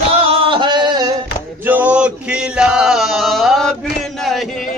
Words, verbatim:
है जो खिला भी नहीं।